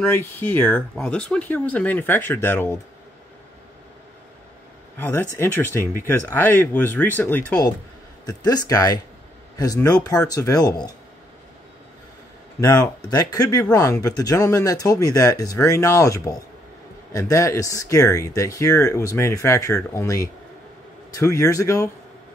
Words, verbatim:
right here. Wow, this one here wasn't manufactured that old. Wow, that's interesting because I was recently told that this guy has no parts available. Now, that could be wrong, but the gentleman that told me that is very knowledgeable. And that is scary, that here it was manufactured only two years ago.